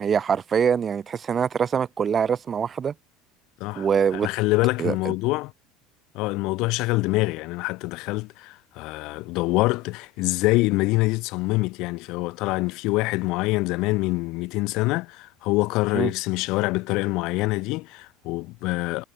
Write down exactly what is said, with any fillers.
هي حرفيا يعني تحس انها اترسمت كلها رسمة واحدة. صح. و... و... انا خلي بالك الموضوع، اه الموضوع شغل دماغي يعني. انا حتى دخلت آه، دورت ازاي المدينة دي اتصممت يعني. فهو طلع ان في واحد معين زمان من مئتين سنة هو قرر مم. يرسم الشوارع بالطريقة المعينة دي.